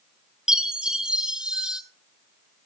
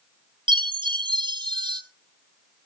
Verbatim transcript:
(no speech)